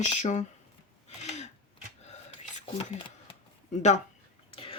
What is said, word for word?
що військові. Да.